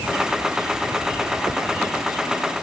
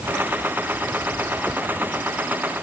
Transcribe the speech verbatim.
(no speech)